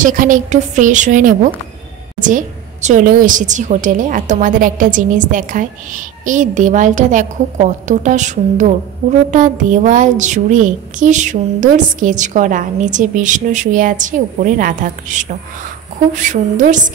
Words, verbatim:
সেখানে একটু ফ্রেশ হয়ে নেব। যে চলেও এসেছি হোটেলে। আর তোমাদের একটা জিনিস দেখায়, এই দেওয়ালটা দেখো কতটা সুন্দর, পুরোটা দেওয়াল জুড়ে কি সুন্দর স্কেচ করা। নিচে বিষ্ণু শুয়ে আছে, উপরে রাধাকৃষ্ণ, খুব সুন্দর।